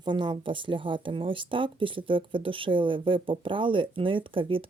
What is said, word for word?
Вона у вас лягатиме ось так. Після того, як ви дошили, ви попрали, нитка від